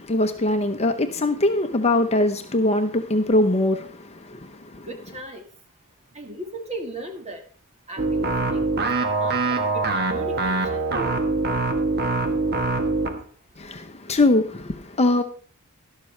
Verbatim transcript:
I was planning. Uh, it's something about us to want to improve more. Good choice. I recently learned that active listening is a form of good communication. True. Uh,